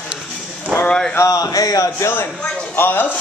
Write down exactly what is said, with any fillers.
All right, uh, hey, uh, Dylan, uh, that was